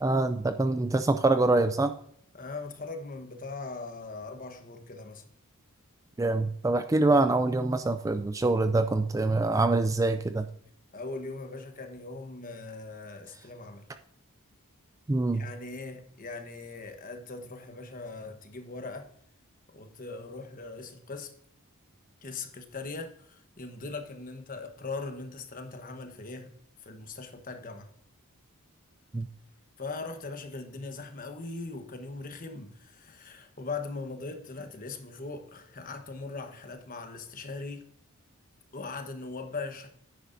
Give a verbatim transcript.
اه انت كنت انت لسه متخرج قريب صح؟ انا متخرج من بتاع اربع شهور كده مثلا. جامد. طب احكي لي بقى عن اول يوم مثلا في الشغل ده، كنت عامل ازاي كده؟ اول يوم يا باشا كان يوم آه، استلام عمل. امم. يعني ايه يعني؟ انت تروح يا باشا تجيب ورقة وتروح لرئيس القسم، السكرتارية، يمضي لك ان انت اقرار ان انت استلمت العمل في ايه، في المستشفى بتاع الجامعة. فرحت يا باشا، كانت الدنيا زحمة قوي وكان يوم رخم. وبعد ما مضيت طلعت الاسم فوق، قعدت امر على الحالات مع الاستشاري، وقعد النواب بقى